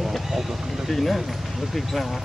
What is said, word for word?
Kỳ nữa, kỳ là